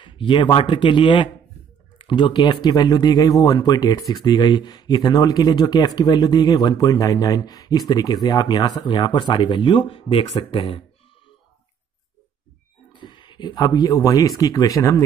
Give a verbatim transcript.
ये वाटर के लिए जो के एफ की वैल्यू दी गई वो वन पॉइंट एट सिक्स दी गई, इथेनॉल के लिए जो के एफ की वैल्यू दी गई वन पॉइंट नाइन नाइन। इस तरीके से आप यहां यहां पर सारी वैल्यू देख सकते हैं। अब ये वही इसकी इक्वेशन हम